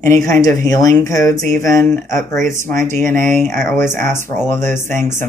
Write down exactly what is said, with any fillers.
any kind of healing codes even, upgrades to my D N A. I always ask for all of those things.